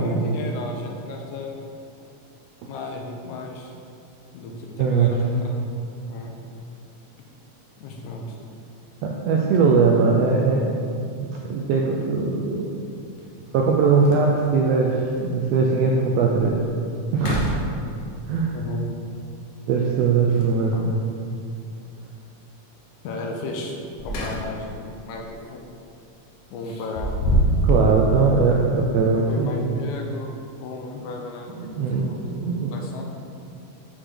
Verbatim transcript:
Nie da się, każdy ma jakąś maść lub teoria. Mas pronto. É Silema, é. Para comprar um carro, se tiveres dinheiro, comprar três. Três pessoas por mês. Era fixe comprar mais um para. Claro, não é. Um para emprego, um para coleção.